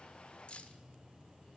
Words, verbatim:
(no speech)